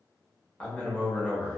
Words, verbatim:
I've met him over and over.